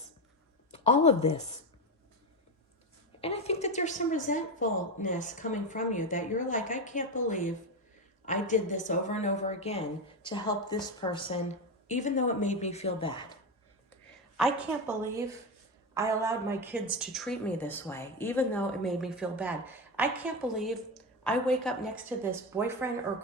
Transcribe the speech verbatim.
all of this. And I think that there's some resentfulness coming from you that you're like, I can't believe I did this over and over again to help this person, even though it made me feel bad. I can't believe I allowed my kids to treat me this way, even though it made me feel bad. I can't believe I wake up next to this boyfriend or